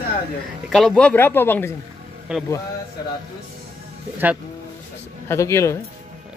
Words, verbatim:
Kalau buah berapa bang di sini? Kalau buah? seratus. Satu kilo.